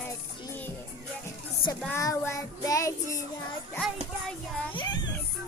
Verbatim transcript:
Sa bawat beses